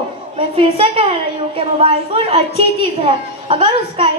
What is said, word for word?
मैं फिर से कह रही हूँ कि मोबाइल फ़ोन अच्छी चीज़ है अगर उसका